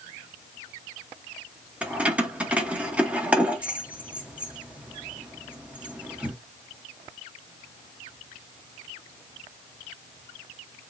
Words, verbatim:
(no speech)